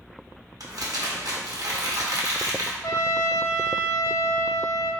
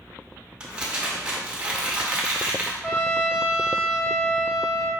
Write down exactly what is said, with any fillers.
(no speech)